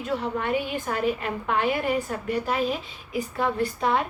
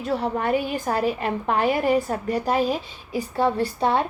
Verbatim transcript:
जो हमारे ये सारे एम्पायर हैं, सभ्यताएं हैं, इसका विस्तार